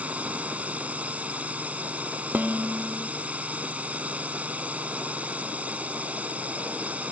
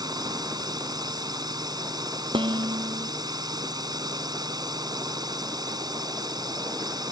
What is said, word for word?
(no speech)